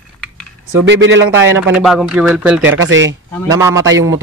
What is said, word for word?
So bibili lang tayo ng panibagong fuel filter kasi tama, namamatay yung motor.